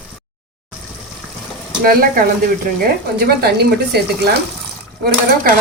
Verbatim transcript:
நல்லா கலந்து விட்டுருங்க. கொஞ்சமாக தண்ணி மட்டும் சேர்த்துக்கலாம். ஒரு தடவை கல